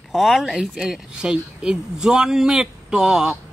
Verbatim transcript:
ফল এই সেই জন্মের টক